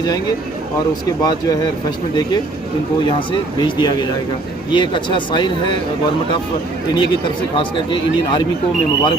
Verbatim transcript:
जाएंगे और उसके बाद जो है रिफ्रेशमेंट देके इनको यहाँ से भेज दिया जाएगा। ये एक अच्छा साइन है गवर्नमेंट ऑफ इंडिया की तरफ से, खास करके इंडियन आर्मी को मैं मुबारक